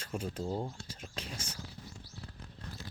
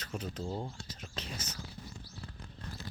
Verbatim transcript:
쪽으로도 저렇게 해서